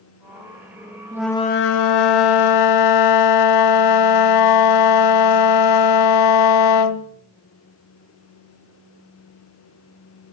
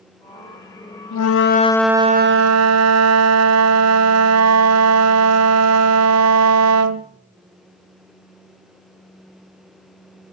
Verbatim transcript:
(no speech)